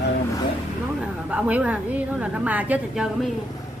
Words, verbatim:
Nó là bà ông hiểu à, nó là nó ma chết thì chơi mới